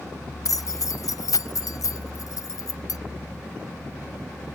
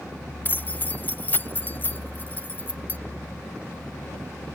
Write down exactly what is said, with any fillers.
(no speech)